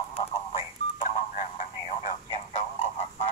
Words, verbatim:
mà không bị tâm mong rằng bạn hiểu được danh tướng của Phật pháp